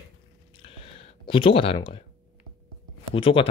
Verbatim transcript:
구조가 다른 거예요. 구조가